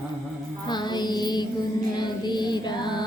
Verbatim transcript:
హాయిగున్నదిరా